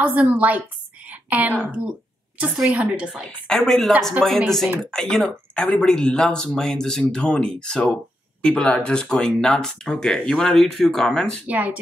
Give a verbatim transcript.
thousand likes and yeah. just three hundred dislikes. Everybody loves that, Mahendra Singh. You know, everybody loves Mahendra Singh Dhoni. So people are just going nuts. Okay, you want to read a few comments? Yeah, I do.